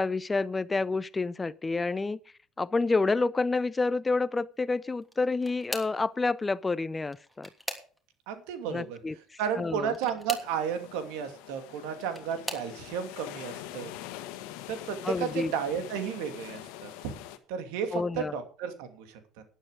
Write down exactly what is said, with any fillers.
विषयांमध्ये त्या गोष्टींसाठी आणि आपण जेवढ्या लोकांना विचारू तेवढ्या प्रत्येकाची उत्तरं ही अ, आपल्या आपल्या परीने असतात. अगदी बरोबर. नक्कीच. कारण हो. कोणाच्या अंगात आयर्न कमी असतं, कोणाच्या अंगात कॅल्शियम कमी असतं. तर प्रत्येकाचे अगदीच. डायटही वेगळे असतात. तर हे हो फक्त ना. डॉक्टर सांगू शकतात.